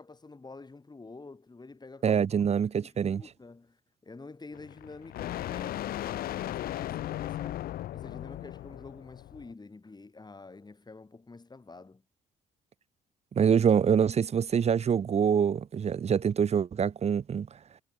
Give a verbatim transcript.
passando bola de um pro outro, ele pega... É, a dinâmica é diferente. Eu não entendo a dinâmica... Essa dinâmica acho que é um jogo mais fluido, a N B A, a N F L é um pouco mais travado. Mas, ô João, eu não sei se você já jogou, já, já tentou jogar com um,